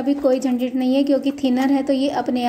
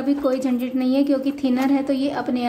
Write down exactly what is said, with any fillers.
अभी कोई झंझट नहीं है क्योंकि थिनर है तो ये अपने